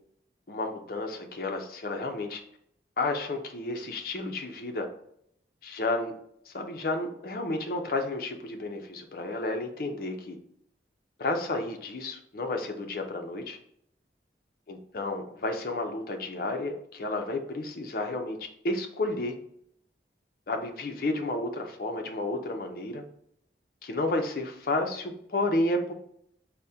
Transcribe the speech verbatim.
uma mudança que elas se elas realmente acham que esse estilo de vida já, sabe, já não- realmente não traz nenhum tipo de benefício para ela, ela entender que para sair disso não vai ser do dia para a noite, então vai ser uma luta diária que ela vai precisar realmente escolher, sabe, viver de uma outra forma, de uma outra maneira, que não vai ser fácil, porém é